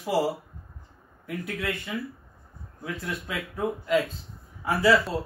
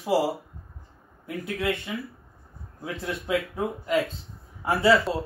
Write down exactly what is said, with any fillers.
for integration with respect to x, and therefore